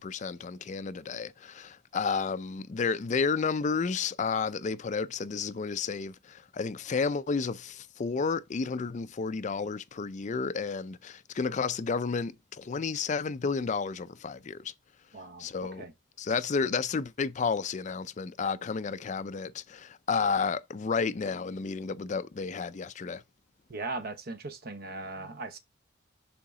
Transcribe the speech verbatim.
percent on Canada Day. Um, their their numbers uh, that they put out said this is going to save, I think, families of four, eight hundred forty dollars per year, and it's going to cost the government twenty-seven billion dollars over five years. Wow. So, okay. so that's their that's their big policy announcement uh, coming out of cabinet uh, right now in the meeting that that they had yesterday. Yeah, that's interesting. Uh, I